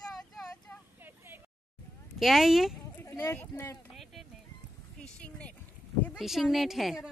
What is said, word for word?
क्या है ये? Net net fishing net fishing net है।